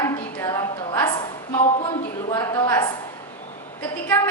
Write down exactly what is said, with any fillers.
di dalam kelas maupun di luar kelas. Ketika